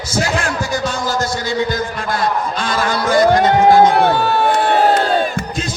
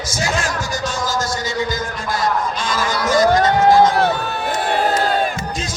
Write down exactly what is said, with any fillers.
সেখান থেকে বাংলাদেশের রেমিটেন্স পাঠা আর আমরা এখানে